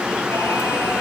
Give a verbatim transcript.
(no speech)